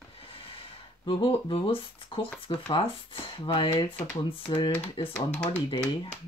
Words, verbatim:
Be bewusst kurz gefasst, weil Rapunzel ist on Holiday.